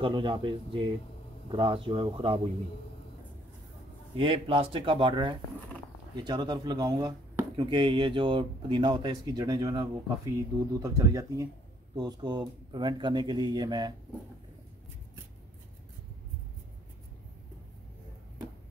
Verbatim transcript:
कर लो जहाँ पे ये ग्रास जो है वो ख़राब हुई हुई है। ये प्लास्टिक का बॉर्डर है, ये चारों तरफ लगाऊंगा क्योंकि ये जो पुदीना होता है इसकी जड़ें जो है ना वो काफ़ी दूर दूर तक चली जाती हैं, तो उसको प्रिवेंट करने के लिए ये मैं